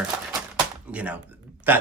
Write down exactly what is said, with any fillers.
you know,